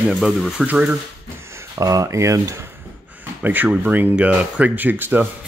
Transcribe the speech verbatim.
above the refrigerator, uh, and make sure we bring uh, Kreg Jig stuff